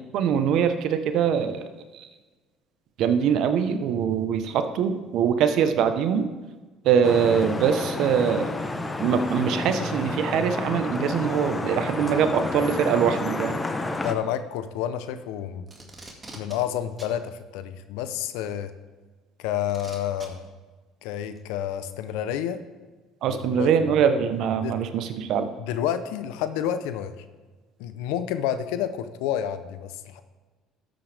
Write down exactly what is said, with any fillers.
ايفون ونوير كده كده جامدين قوي و- ويتحطوا، وكاسياس بعديهم. آه، بس آه، م- مش حاسس ان في حارس عمل انجاز ان هو لحد ما جاب ابطال لفرقه لوحده، فاهم؟ انا معاك، كورتوا انا شايفه من اعظم ثلاثة في التاريخ، بس آه، ك ك كاستمرارية او استمراريه نوير. نوير ما دل... مالوش مثيل فعلا. دلوقتي لحد دلوقتي نوير. ممكن بعد كده كورتوا يعدي، بس